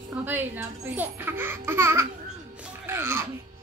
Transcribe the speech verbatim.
Ôi, lapis.